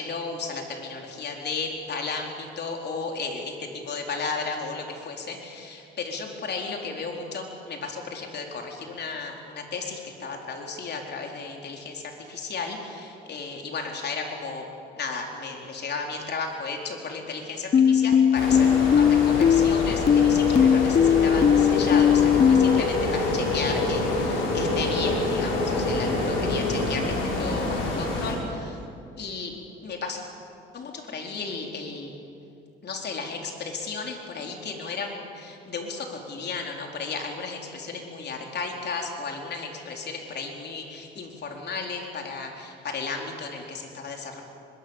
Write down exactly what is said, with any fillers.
usa la terminología de tal ámbito o eh, este tipo de palabras o lo que fuese, pero yo por ahí lo que veo mucho, me pasó por ejemplo de corregir una, una tesis que estaba traducida a través de inteligencia artificial eh, y bueno, ya era como, nada, me, me llegaba a mí el trabajo hecho por la inteligencia artificial para hacer un par de correcciones que ni siquiera lo necesitaban sellado, o sea, simplemente para chequear que, que esté bien, digamos, o sea, lo quería chequear que esté todo, todo normal. Y me pasó mucho por ahí el, el, no sé, las expresiones por ahí que no eran de uso cotidiano, ¿no? Por ahí algunas expresiones muy arcaicas o algunas expresiones por ahí muy informales para, para el ámbito en el que se estaba desarrollando